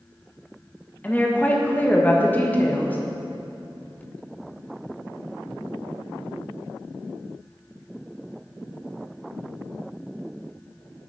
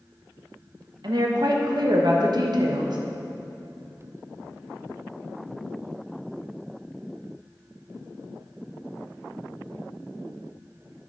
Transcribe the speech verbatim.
And they are quite clear about the details.